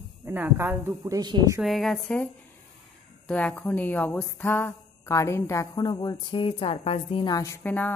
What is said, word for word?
না কাল দুপুরে শেষ হয়ে গেছে, তো এখন এই অবস্থা। কারেন্ট এখনও বলছে চার পাঁচ দিন আসবে না।